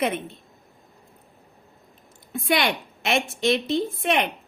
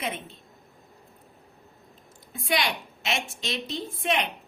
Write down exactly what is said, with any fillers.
करेंगे। Sad, H A T, sad,